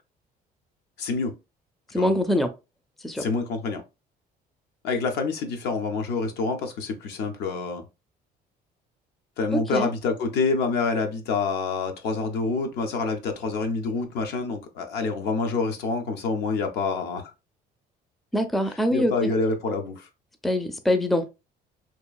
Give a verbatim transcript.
C'est mieux, tu C'est moins vois? contraignant, c'est sûr. C'est moins contraignant. Avec la famille, c'est différent. On va manger au restaurant parce que c'est plus simple, heu enfin, mon père OK. habite à côté, ma mère, elle habite à trois heures de route, ma sœur, elle habite à trois heures et demie de route, machin, donc a allez, on va manger au restaurant, comme ça, au moins, il y a pas D'accord, ah il y a oui, pas à OK. galérer pour la bouffe. C'est pas évi c'est pas évident.